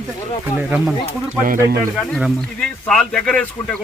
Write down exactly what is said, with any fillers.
రమ్మన్ రమ్మన్ ఇది సాల్ దగ్గర వేసుకుంటే